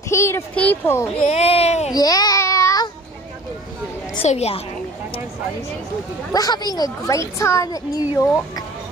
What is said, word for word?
Stampede of people. Yeah. Yeah. So yeah, we're having a great time at New York.